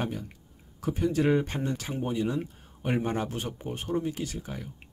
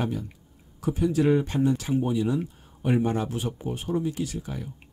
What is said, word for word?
하면 그 편지를 받는 장본인은 얼마나 무섭고 소름이 끼칠까요?